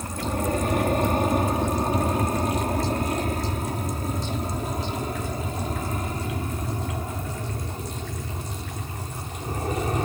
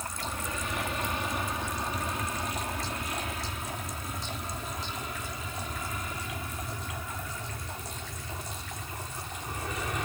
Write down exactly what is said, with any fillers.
(no speech)